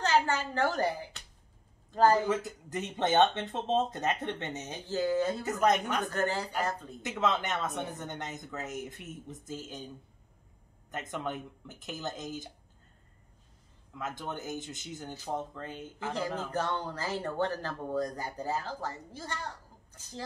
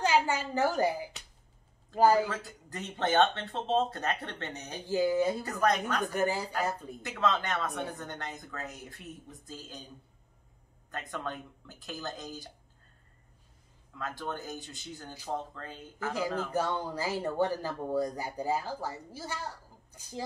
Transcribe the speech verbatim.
I not know that? Like, did he play up in football? Because that could have been it. Yeah, he was like he was a good ass athlete. Think about now, my son yeah. is in the ninth grade. If he was dating like somebody Michaela age, my daughter age, if she's in the twelfth grade, he I don't had know. me gone. I didn't know what the number was after that. I was like, you have.